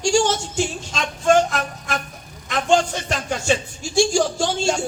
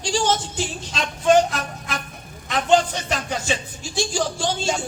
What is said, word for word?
You know what you think? Avant cette en cachette. You think you're done here?